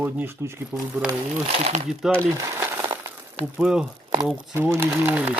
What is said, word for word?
Одні штучки повибираємо. І ось такі деталі купив на аукціоні Віоліті.